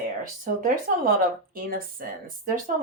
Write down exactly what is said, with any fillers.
there. So there's a lot of innocence. There's a